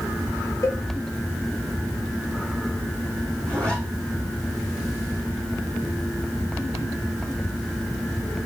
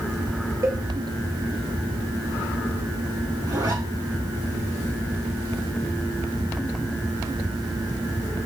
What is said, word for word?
(no speech)